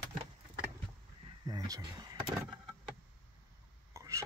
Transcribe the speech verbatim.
Vamos a ver. Cosa.